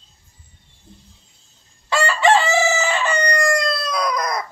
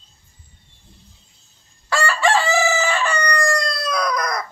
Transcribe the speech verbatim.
(no speech)